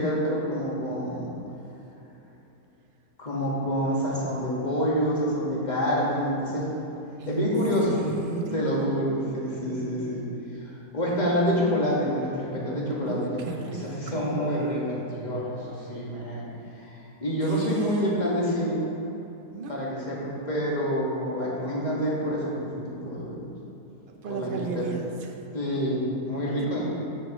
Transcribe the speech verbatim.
como con, como con sazón de pollo, sazón de carne, entonces es bien curioso, te lo juro, sí, sí, sí, sí. O están las de chocolate, las crispetas de chocolate, que esas sí son muy ricas, yo, eso sí, man. Y yo no soy muy de plan de cine, para que sepas, pero aquí me encanta ir por eso, por ese tipo de, Por por las la galerías. galerías. Sí, muy rico.